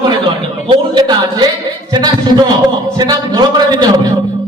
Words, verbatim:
করে দেওয়ার জন্য। মৌল যেটা আছে সেটা ছোট, সেটা বড় করে দিতে হবে।